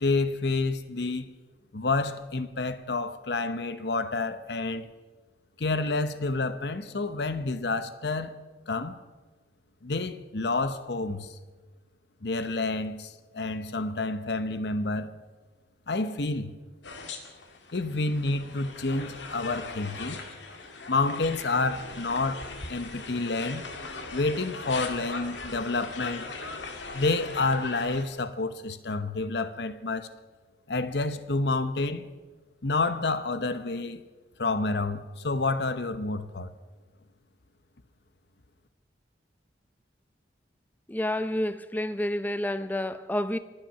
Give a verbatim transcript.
They face the worst impact of climate, water, and careless development. So when disaster come, they lose homes, their lands, and sometimes family member. I feel if we need to change our thinking, mountains are not empty land waiting for land development. They are life support system. Development must adjust to mountain, not the other way from around. So what are your more thoughts? Yeah, you explained very well, and uh, uh, we